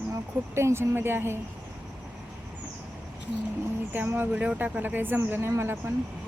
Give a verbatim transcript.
खूप टेन्शनमध्ये आहे, त्यामुळे व्हिडिओ टाकायला काही जमलं नाही मला पण.